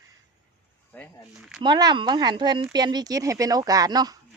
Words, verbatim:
หมอลำบางหันเพิ่นเปลี่ยนวิกฤตให้เป็นโอกาสเนาะ